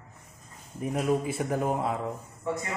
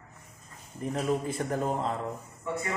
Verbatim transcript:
Di nalugi sa dalawang araw.